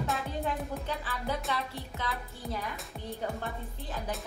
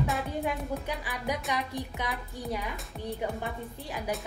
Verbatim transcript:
Tadi saya sebutkan ada kaki-kakinya di keempat sisi, ada